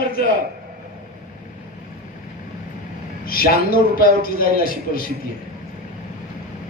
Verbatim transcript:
शहाण्णव रुपयावरती जाईल अशी परिस्थिती आहे.